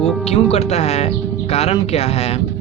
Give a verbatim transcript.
वो क्यों करता है, कारण क्या है।